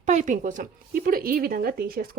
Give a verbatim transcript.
Piping కోసం. ఇప్పుడు ఈ విధంగా తీసేసుకుని